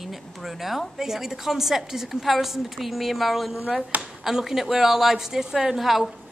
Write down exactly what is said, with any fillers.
Bruno. Basically, yep. The concept is a comparison between me and Marilyn Monroe and looking at where our lives differ and how